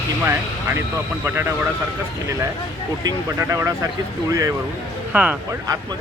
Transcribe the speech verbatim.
किमा आहे आणि तो आपण बटाटा वडासारखाच केलेला आहे. कोटिंग बटाटा वडासारखीच पिवळी आहे वरून. हां, पण आतमध्ये